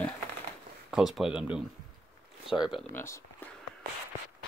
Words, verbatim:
cosplay that I'm doing. Sorry about the mess.